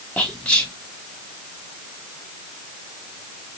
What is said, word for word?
H.